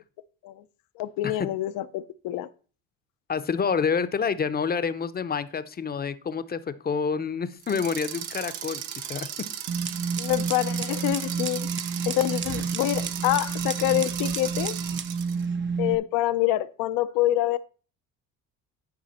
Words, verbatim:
opiniones de esa película. Hazte el favor de vértela y ya no hablaremos de Minecraft, sino de cómo te fue con Memorias de un Caracol, quizá. Me parece, sí. Entonces voy a ir a sacar el tiquete eh, para mirar cuándo puedo ir a ver